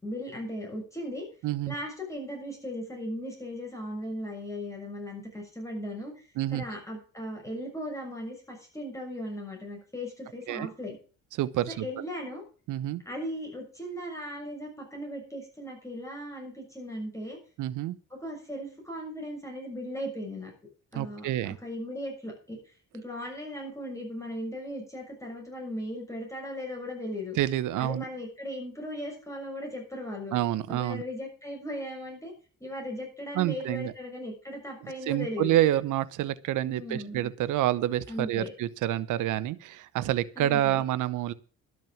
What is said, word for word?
Bill అంటే వచ్చింది. హుహు. లాస్ట్ ఒక ఇంటర్వ్యూ స్టేజెస్ సరే ఇన్ని స్టేజెస్ ఆన్‌లైన్‌లో అయ్యాయి గదా! మళ్ళీ అంత కష్టపడ్డాను. సరే హుహు. ఆహ్, అప్ ఆహ్, ఎళ్ళిపోదాము అనేసి ఫస్ట్ ఇంటర్వ్యూ అన్నమాట నాకు face to face okay. Offline. Super. So, super. ఎళ్ళాను. హుహు. అది వచ్చిందా రాలేదా పక్కన పెట్టేస్తే నాకెలా అనిపించిందంటే, హుహు. ఒక సెల్ఫ్ కాన్ఫిడెన్స్ అనేది బిల్డ్ అయిపోయింది నాకు. ఆహ్, ఓకే. ఒక ఇమ్మీడియేట్‌లో ఇ ఇప్పుడు ఆన్‌లైన్ అనుకోండి, ఇప్పుడు మనం ఇంటర్వ్యూ ఇచ్చాక తర్వాత వాళ్ళు మెయిల్ పెడతాడో లేదో గూడా తెలీదు. తెలీదు. అది అవును. మనం ఎక్కడ ఇంప్రూవ్ జేసుకోవాలో గూడా చెప్పరు వాళ్ళు. అవును. ఒకవేళ అవును. రిజెక్ట్ అయిపోయామంటే, యూ ఆర్ రిజెక్టెడ్ అని అంతే మెయిల్ ఇంగ. పెడతాడు గానీ, ఎక్కడ తప్పయిందో తెలీదు. సింపుల్‌గా యూ ఆర్ నాట్ సెలెక్టెడ్ అని జెప్పేసి హ్మ్. పెడతారు. ఆల్ ద బెస్ట్ ఫర్ అంతే. యువర్ ఫ్యూచర్ అంటారు గానీ, అసలెక్కడ అంతే. మనము